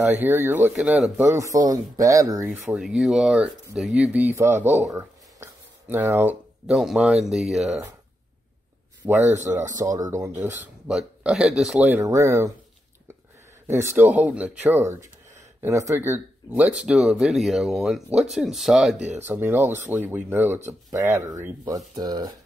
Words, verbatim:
I hear you're looking at a Bofeng battery for the U R, the U B five R. Now, don't mind the uh, wires that I soldered on this, but I had this laying around and it's still holding a charge. And I figured, let's do a video on what's inside this. I mean, obviously we know it's a battery, but uh,